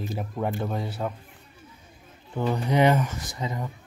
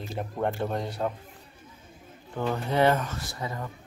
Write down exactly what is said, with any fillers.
এইকেইটা পুৰা দবাইছে চাওক। তো সেয়া চাই থাকক।